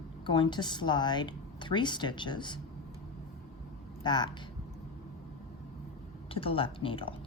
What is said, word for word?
going to slide three stitches back to the left needle.